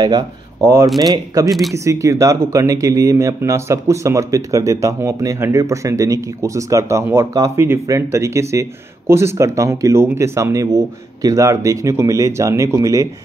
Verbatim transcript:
आएगा। और मैं कभी भी किसी किरदार को करने के लिए मैं अपना सब कुछ समर्पित कर देता हूँ, अपने हंड्रेड परसेंट देने की कोशिश करता हूँ और काफ़ी डिफरेंट तरीके से कोशिश करता हूँ कि लोगों के सामने वो किरदार देखने को मिले, जानने को मिले।